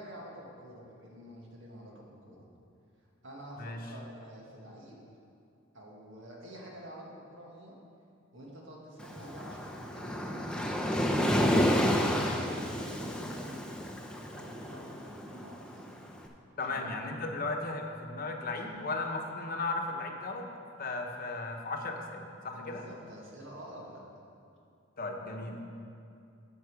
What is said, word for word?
يعتبر هو بما اننا اشترينا على رقم. انا ماشي. هفكر في لعيب او اي حاجه لها علاقه بالكوره عموما، وانت تقعد تسال. تمام، يعني انت دلوقتي هيبقى في دماغك لعيب وانا المفروض ان انا اعرف اللعيب دوت في في عشر اسئله، صح كده؟ بالظبط، اسئله اه او لا. طيب جميل.